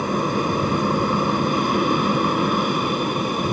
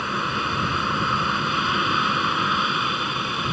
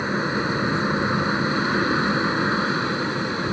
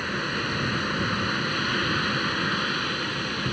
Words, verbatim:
(no speech)